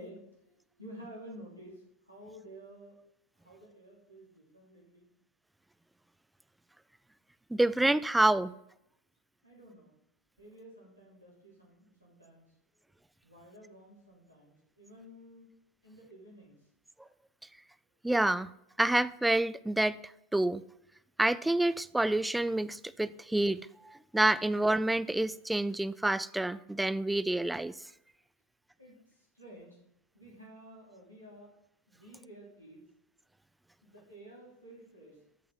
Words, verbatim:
Hey, you have ever noticed how the how the air feels different lately? Different how? I don't know. Heavier sometimes, dusty some sometimes, wider warm sometimes, even in the evenings. Yeah, I have felt that too. I think it's pollution mixed with heat. The environment is changing faster than we realize. It's strange. We have uh, we are we were kids. The air felt fresh.